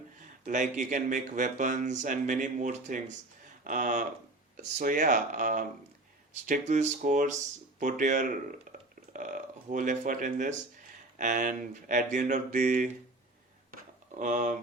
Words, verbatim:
like you can make weapons and many more things. Uh, so yeah, um, stick to this course, put your uh, whole effort in this, and at the end of the uh,